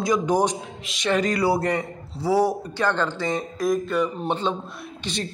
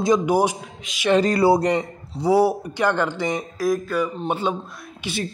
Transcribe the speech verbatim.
जो दोस्त शहरी लोग हैं वो क्या करते हैं, एक मतलब किसी